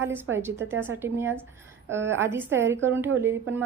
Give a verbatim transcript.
आलीच पाहिजे. तर त्यासाठी मी आज आधीच तयारी करून ठेवलेली, पण